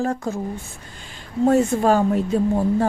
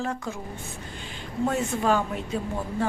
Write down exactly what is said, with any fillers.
Ла Круз. Ми з вами йдемо на